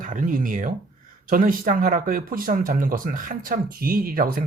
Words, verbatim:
다른 의미예요. 저는 시장 하락을 포지션 잡는 것은 한참 뒤 일이라고 생각합니다.